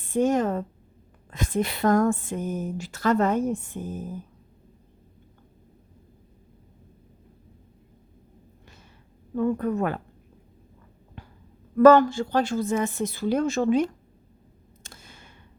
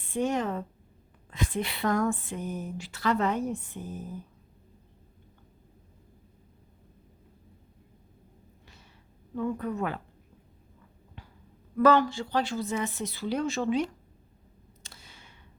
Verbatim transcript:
C'est, heu, c'est fin, c'est du travail, c'est donc heu, voilà. Bon, je crois que je vous ai assez saoulé aujourd'hui.